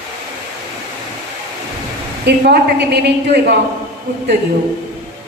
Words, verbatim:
এরপর তাকে মেমেন্টো এবং উত্তরীয়